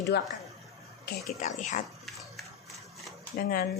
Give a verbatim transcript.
Dua kan. Oke, kita lihat dengan